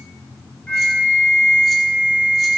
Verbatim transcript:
(no speech)